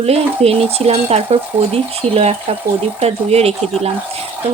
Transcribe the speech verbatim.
তুলে ধুয়ে নিচ্ছিলাম। তারপর প্রদীপ ছিল একটা, প্রদীপটা ধুয়ে রেখে দিলাম।